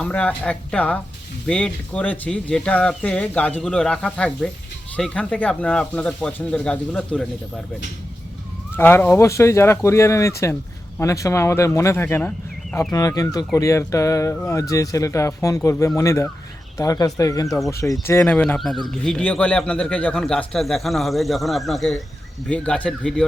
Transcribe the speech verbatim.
আমরা একটা বেড করেছি যেটাতে গাছগুলো রাখা থাকবে, সেইখান থেকে আপনারা আপনাদের পছন্দের গাছগুলো তুলে নিতে পারবেন। আর অবশ্যই যারা কোরিয়ারে নিচ্ছেন, অনেক সময় আমাদের মনে থাকে না, আপনারা কিন্তু কোরিয়ারটা যে ছেলেটা ফোন করবে মনিদা, তার কাছ থেকে কিন্তু অবশ্যই চেয়ে নেবেন আপনাদের। ভিডিও কলে আপনাদেরকে যখন গাছটা দেখানো হবে, যখন আপনাকে গাছের ভিডিও